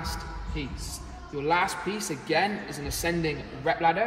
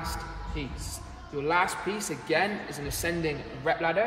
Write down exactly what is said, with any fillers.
Piece. Your last piece again is an ascending rep ladder.